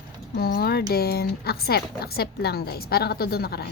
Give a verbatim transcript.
More than, accept. Accept lang guys. Parang katulad nakaraan.